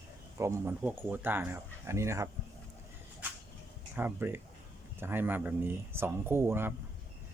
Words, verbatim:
กลมเหมือนพวกโควต้านะครับอันนี้นะครับผ้าเบรกจะให้มาแบบนี้สองคู่นะครับ